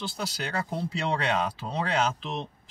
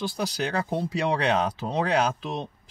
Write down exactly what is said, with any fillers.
fatto stasera compia un reato, un reato